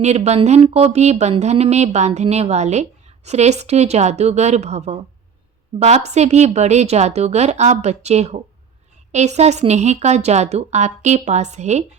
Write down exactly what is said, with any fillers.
निर्बंधन को भी बंधन में बांधने वाले श्रेष्ठ जादूगर भव। बाप से भी बड़े जादूगर आप बच्चे हो। ऐसा स्नेह का जादू आपके पास है